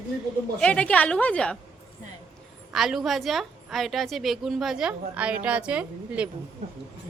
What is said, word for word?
এটা কি আলু ভাজা? হ্যাঁ, আলু ভাজা, আর এটা আছে বেগুন ভাজা, আর এটা আছে লেবু।